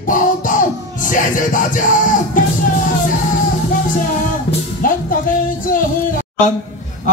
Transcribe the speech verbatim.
报道，谢谢大家。感谢感谢，咱大家做伙来。